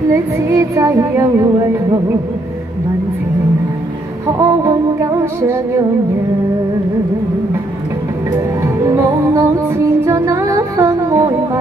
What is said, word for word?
你只在有為無問情，可永久相讓人。望我纏在那份愛。